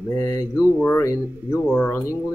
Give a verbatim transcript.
May you were in you were on English.